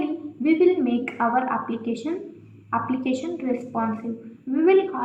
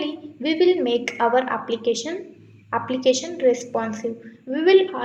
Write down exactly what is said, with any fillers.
we will make our application application responsive. We will